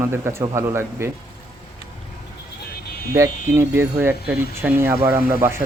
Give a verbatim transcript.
আপনাদের কাছেও ভালো লাগবে। ব্যাগ কিনে বের হয়ে একটা রিক্সা নিয়ে আবার আমরা বাসা